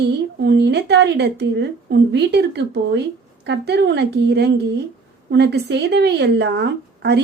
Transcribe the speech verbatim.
நீ உன் இனத்தாரிடத்தில் உன் வீட்டிற்கு போய் கர்த்தர் உனக்கு இறங்கி உனக்கு செய்தவையெல்லாம்